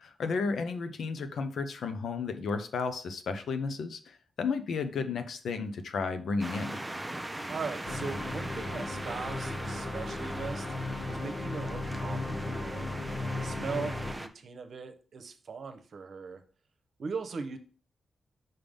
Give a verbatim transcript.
Are there any routines or comforts from home that your spouse especially misses? That might be a good next thing to try bringing in. All right, so one thing my spouse especially missed was making her own coffee every day. The smell and routine of it is fond for her. We also use